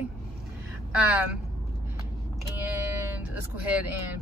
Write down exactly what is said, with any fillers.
Um, and let's go ahead and